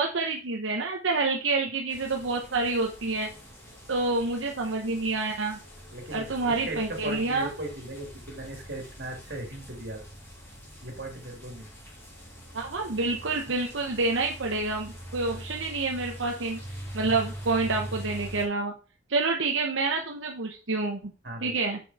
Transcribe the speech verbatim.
बहुत सारी चीज़ें हैं ना, ऐसे हल्की-हल्की चीज़ें तो बहुत सारी होती हैं, तो मुझे समझ ही नहीं आया। लेकिन और इस तुम्हारी इसका इसका पॉइंट मेरे पहेलियाँ। को ही दिखेगा क्योंकि मैंने इसका इतना अच्छा हिंट दिया था। ये पॉइंट मेरे को नहीं। हाँ, हाँ, बिल्कुल, बिल्कुल देना ही पड़ेगा, कोई ऑप्शन ही नहीं है मेरे पास हिंट मतलब पॉइंट आपको देने के अलावा। चलो ठीक है, मैं ना तुमसे पूछती हूँ, हाँ ठीक भाई। है?